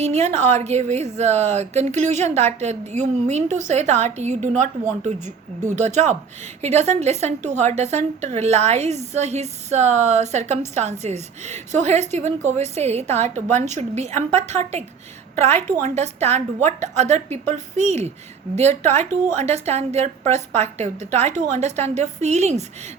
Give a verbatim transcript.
opinion or give his uh, conclusion that uh, you mean to say that you do not want to ju- do the job. He doesn't listen to her, doesn't realize uh, his uh, circumstances. So here Stephen Covey say that one should be empathetic. Try to understand what other people feel. They try to understand their perspective. They try to understand their feelings.